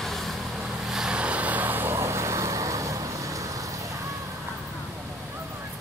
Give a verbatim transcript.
(no speech)